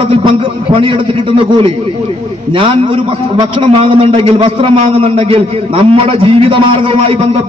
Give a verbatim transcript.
പങ്ക് പണിയെടുത്ത് കിട്ടുന്ന കൂലി. ഞാൻ ഒരു ഭക്ഷണം വാങ്ങുന്നുണ്ടെങ്കിൽ, വസ്ത്രം വാങ്ങുന്നുണ്ടെങ്കിൽ നമ്മുടെ ജീവിതമാർഗവുമായി ബന്ധപ്പെട്ട്